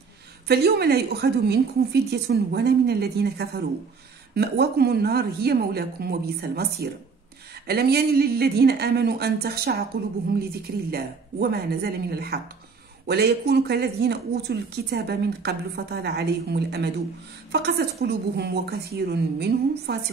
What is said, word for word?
فاليوم لا يؤخذ منكم فدية ولا من الذين كفروا، مأواكم النار هي مولاكم وبئس المصير. ألم يأن للذين آمنوا أن تخشع قلوبهم لذكر الله وما نزل من الحق ولا يكونوا كالذين أوتوا الكتاب من قبل فطال عليهم الأمد فقست قلوبهم وكثير منهم فاسقون.